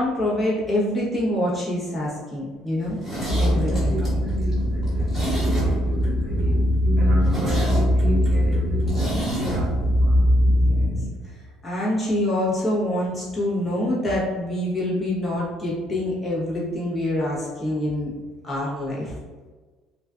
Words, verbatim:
can't provide everything what she's asking, you know? Everything. You cannot get everything. Yes. And she also wants to know that we will be not getting everything we are asking in our life.